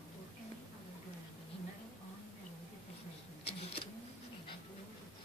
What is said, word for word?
or any other brand of metal on metal deposition and its